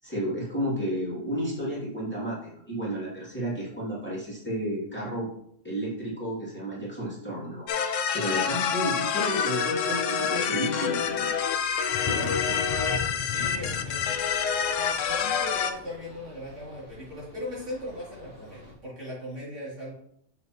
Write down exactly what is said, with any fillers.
se- es como que una historia que cuenta Mate, ¿no? Y bueno, la tercera que es cuando aparece este carro eléctrico que se llama Jackson Storm, ¿no? Pero de verdad sí, sí quiero, de verdad quiero ver ese tipo de películas, ¿no? De verdad. Sí, es, es, actualmente es también una gran gama de películas, pero me centro más en la comedia, porque la comedia es algo